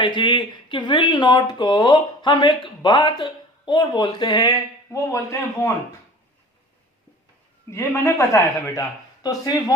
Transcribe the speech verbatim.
थी कि will not को हम एक बात और बोलते हैं, वो बोलते हैं वॉन्ट। ये मैंने बताया था बेटा। तो सी